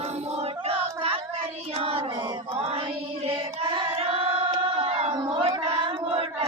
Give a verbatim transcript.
મોટો કાકરિયો રો કોઈ રે કરો મોટા મોટા